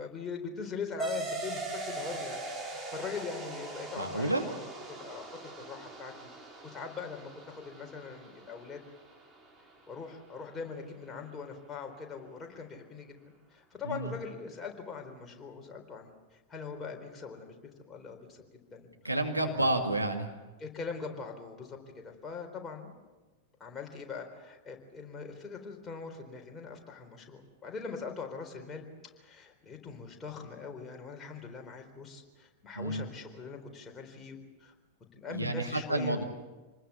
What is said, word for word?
بي بيتصل يسأل عليّا أنت فين مختفي النهارده، فالراجل يعني بقيت أقعد معاه معلش! بقى تبقى فترة الراحة بتاعتي، وساعات بقى لمّا كنت آخد ال مثلًا الأولاد وأروح أروح دايمًا أجيب من عنده وأنا في قاعة وكده، والراجل كان بيحبني جدًا، فطبعًا إمم. الراجل سألته بقى عن المشروع، وسألته عن هل هو بقى بيكسب والّا مش بيكسب، قال لي: "آه بيكسب جدًا." الكلام جاب بعضه يعني. الكلام جاب بعضه، بالضبط كده. فطبعًا عملت إيه بقى، آآ الم الفكرة ابتدت تنوّر في دماغي إن أنا أفتح المشروع، وبعدين لمّا سألته على رأس المال لقيته مش ضخم أوي يعني، وأنا الحمد لله معايا فلوس محوّشها إمم. من الشغل اللي أنا كنت شغال فيه، وكنت مأمِّن يعني نفسي حتى شوية. الموض